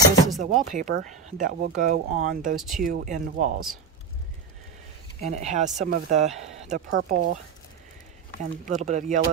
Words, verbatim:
this is the wallpaper that will go on those two end walls. And it has some of the, the purple and a little bit of yellow